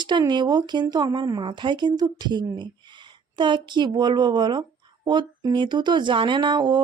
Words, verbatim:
জিনিসটা নেব, কিন্তু আমার মাথায় কিন্তু ঠিক নেই। তা কি বলবো বলো? ও মিতু তো জানে না ও